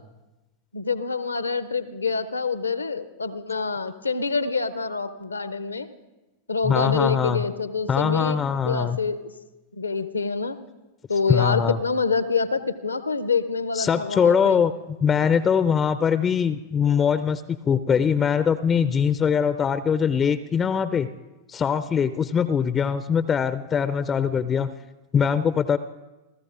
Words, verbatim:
जब हमारा ट्रिप गया था उधर अपना चंडीगढ़ गया था रॉक गार्डन में, रॉक हाँ, गार्डन हाँ, लेके हाँ। गए थे तो हाँ, सभी हाँ, हाँ, हाँ, हाँ। क्लासेस गई थी, है ना? तो हाँ, यार हाँ। कितना मजा किया था, कितना कुछ देखने वाला सब था वहां छोड़ो, पे। मैंने तो वहां पर भी मौज मस्ती खूब करी। मैंने तो अपनी जीन्स वगैरह उतार के वो जो लेक थी ना वहां पे, साफ लेक, उसमें कूद गया, उसमें तैर तैरना चालू कर दिया। मैम को पता